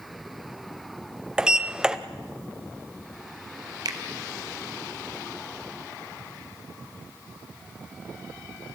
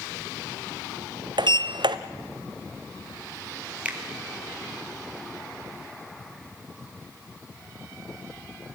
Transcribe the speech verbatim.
(no speech)